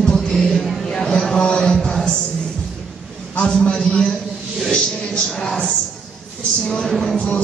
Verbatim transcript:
o poder e a glória para sempre. Ave Maria, cheia de graça, o Senhor é convosco.